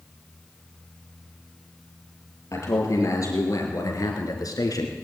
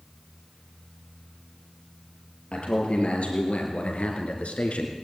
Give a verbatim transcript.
I told him as we went what had happened at the station.